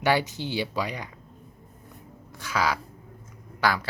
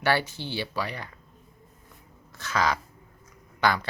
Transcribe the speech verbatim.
ได้ที่เย็บไว้อะขาดตาม